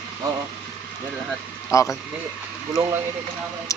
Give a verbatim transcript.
Oo, yan lahat. Okay. Hindi, gulong lang ini naman.